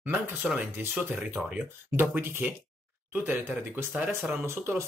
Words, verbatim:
Manca solamente il suo territorio, dopodiché tutte le terre di quest'area saranno sotto lo